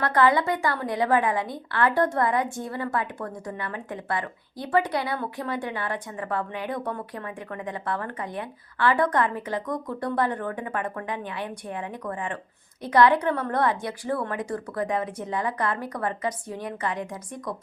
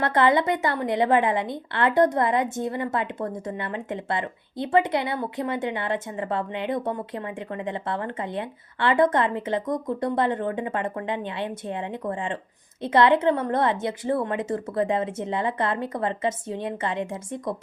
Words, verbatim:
మా కాళ్లపై తాము నిలబడాలని ఆటో ద్వారా జీవనం పాటి పొందుతున్నామని తెలిపారు. ఇప్పటికైనా ముఖ్యమంత్రి నారా చంద్రబాబు నాయుడు, ఉప ముఖ్యమంత్రి కొణిదెల పవన్ కళ్యాణ్ ఆటో కార్మికులకు కుటుంబాలు రోడ్డున పడకుండా న్యాయం చేయాలని కోరారు. ఈ కార్యక్రమంలో అధ్యక్షులు, ఉమ్మడి తూర్పుగోదావరి జిల్లాల కార్మిక వర్కర్స్ యూనియన్ కార్యదర్శి కొప్ప